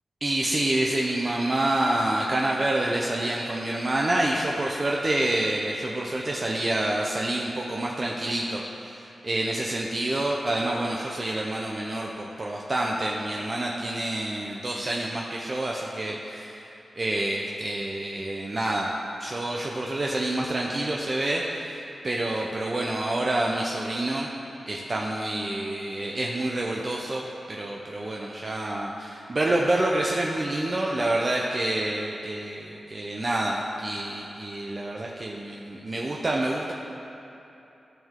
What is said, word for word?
Y sí, dice mi mamá, canas verdes le salían con mi hermana y yo por suerte, yo por suerte salía, salí un poco más tranquilito. Eh, en ese sentido, además, bueno, yo soy el hermano menor por, por bastante. Mi hermana tiene doce años más que yo, así que eh, eh, nada, yo, yo por suerte salí más tranquilo, se ve, pero, pero bueno, ahora mi sobrino está muy, es muy revoltoso, pero, pero bueno, ya verlo, verlo crecer es muy lindo, la verdad es que, que- que nada, y, y la verdad es que me gusta, me gusta